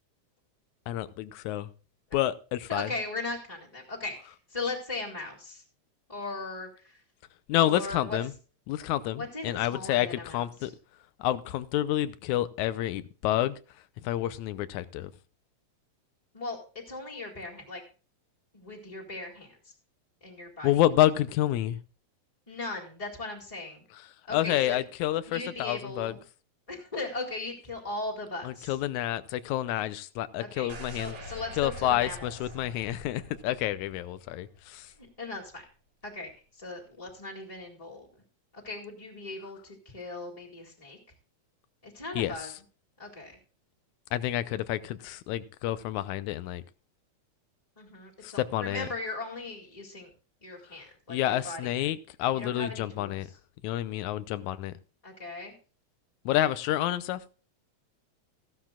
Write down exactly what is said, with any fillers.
I don't think so, but it's fine. Okay, we're not counting them. Okay, so let's say a mouse, or no, let's or count them. Let's count them, and I would say I could comf I would comfortably kill every bug if I wore something protective. Well, it's only your bare hand, like with your bare hands and your body. Well, what bug could kill me? None. That's what I'm saying. Okay, okay so I'd kill the first a thousand able... bugs. Okay, you'd kill all the bugs. I'd kill the gnats. I kill a gnat. I just I okay, kill it with my hands. So, so let's kill a fly. Smash it with my hand. okay, okay, okay. Well, sorry. And that's fine. Okay, so let's not even involve. Okay, would you be able to kill maybe a snake? It's not yes. a bug. Okay. I think I could if I could like go from behind it and like mm-hmm. step so, on remember, it. Remember, you're only using your hand. Like yeah, your a body. Snake. I would literally jump on it. You know what I mean? I would jump on it. Okay. Would I have a shirt on and stuff?